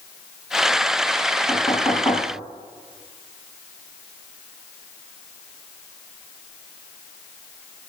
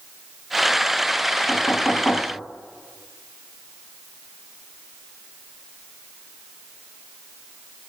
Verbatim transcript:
(no speech)